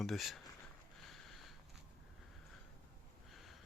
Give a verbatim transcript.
десь.